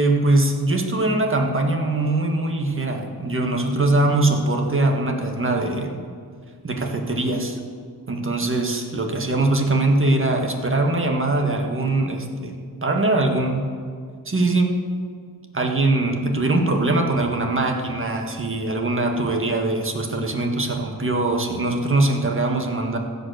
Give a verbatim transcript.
Eh, pues yo estuve en una campaña muy, muy ligera. Yo, nosotros dábamos soporte a una cadena de, de cafeterías. Entonces, lo que hacíamos básicamente era esperar una llamada de algún este, partner, algún... Sí, sí, sí. Alguien que tuviera un problema con alguna máquina, si alguna tubería de su establecimiento se rompió, si nosotros nos encargábamos de mandar